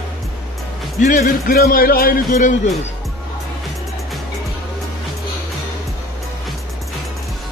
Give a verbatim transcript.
birebir kremayla aynı görevi görür.